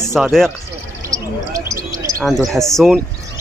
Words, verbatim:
الصديق عنده الحسون.